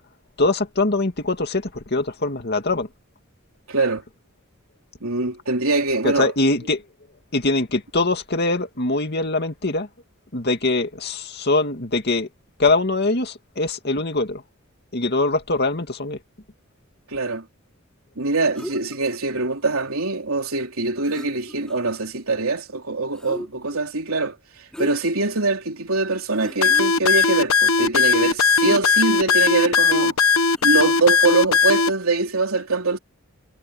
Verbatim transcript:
Todas actuando veinticuatro siete porque de otras formas la atrapan. Claro. Mm, tendría que, ¿Cachai? bueno, Y, ti- y tienen que todos creer muy bien la mentira de que son, de que cada uno de ellos es el único hetero. Y que todo el resto realmente son gays. claro. Mira, si, si que- si me preguntas a mí, o si que yo tuviera que elegir, o no sé si tareas o, co- o- o- o cosas así, claro. Pero sí pienso en el arquetipo de persona que, que, que habría que ver, pues, que tiene que ver, sí o sí, de- tiene que ver como los dos polos opuestos, de ahí se va acercando